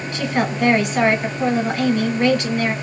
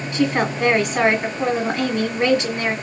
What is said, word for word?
She felt very sorry for poor little Amy, raging there